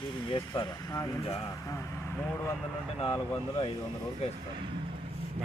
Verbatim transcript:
ఇది వేస్తారు మూడు వందల నుండి నాలుగు వందలు ఐదు వందల వరకు వేస్తారు.